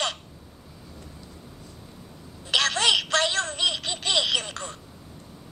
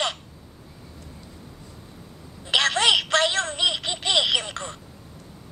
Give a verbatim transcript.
Давай споем вместе песенку.